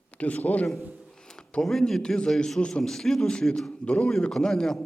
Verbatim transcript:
бути схожим, повинні йти за Ісусом слід у слід, дорогою виконання